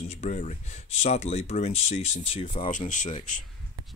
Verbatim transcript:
Brewery. Sadly, brewing ceased in two thousand six.